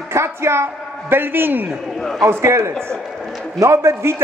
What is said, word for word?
Katja Belvin aus Görlitz, Norbert Vita